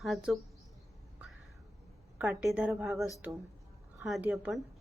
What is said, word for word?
हा जो काटेदार भाग असतो हा आधी आपण